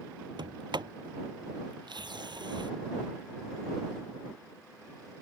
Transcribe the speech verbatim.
(no speech)